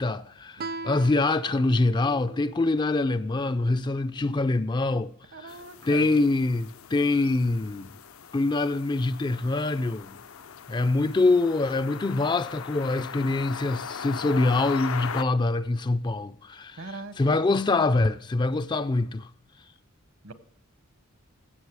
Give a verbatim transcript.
asiática no geral, tem culinária alemã, no restaurante Juca Alemão, tem, tem culinária do Mediterrâneo. É muito, é muito vasta co- a experiência sensorial e de paladar aqui em São Paulo. Você Caraca. vai gostar, velho. Você vai gostar muito.